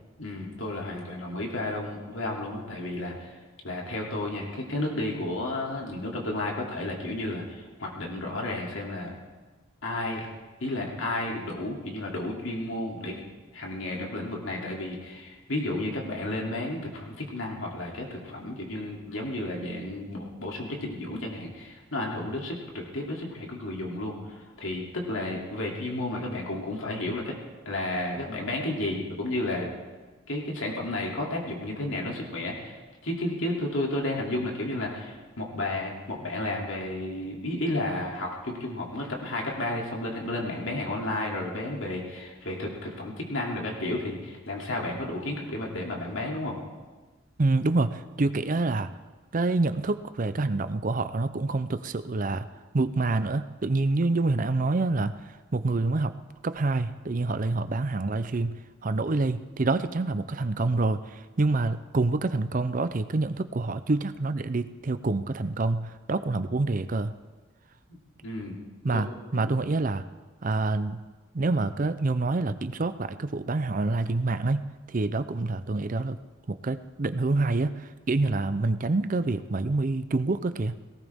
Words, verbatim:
Ừm, tôi là hoàn toàn đồng ý với ai luôn với ông luôn á. Tại vì là là theo tôi nha, cái cái nước đi của những nước trong tương lai có thể là, kiểu như là, hoạch định rõ ràng xem là ai, ý là ai đủ, kiểu như là, đủ chuyên môn để hành nghề trong lĩnh vực này. Tại vì ví dụ như các bạn lên bán thực phẩm chức năng hoặc là cái thực phẩm, kiểu như, giống như là dạng bổ bổ sung chất dinh dưỡng chẳng hạn, nó ảnh hưởng đến sức trực tiếp đến sức khỏe của người dùng luôn. Thì tức là về chuyên môn mà các bạn cũng cũng phải hiểu là cách là các bạn bán cái gì, cũng như là cái cái sản phẩm này có tác dụng như thế nào đến sức khỏe. Chứ chứ chứ tôi tôi tôi đang hình dung là, kiểu như là, một bà một bạn làm về, ý ý là học trung trung học mới cấp hai cấp ba đi, xong lên lên mạng bán hàng online rồi bán về về thực thực phẩm chức năng rồi các kiểu, thì làm sao bạn có đủ kiến thức để mà để mà bạn bán, đúng không? Ừ, đúng rồi, chưa kể là cái nhận thức về cái hành động của họ nó cũng không thực sự là mượt mà nữa. Tự nhiên như như hồi nãy ông nói á, là một người mới học cấp hai tự nhiên họ lên họ bán hàng livestream, họ nổi lên thì đó chắc chắn là một cái thành công rồi. Nhưng mà cùng với cái thành công đó thì cái nhận thức của họ chưa chắc nó để đi theo cùng cái thành công, đó cũng là một vấn đề cơ. Ừm, tôi mà mà tôi nghĩ là à, nếu mà cái như ông nói là kiểm soát lại cái vụ bán hàng online trên mạng ấy, thì đó cũng là tôi nghĩ đó là một cái định hướng hay á, kiểu như là mình tránh cái việc mà giống như Trung Quốc đó kìa.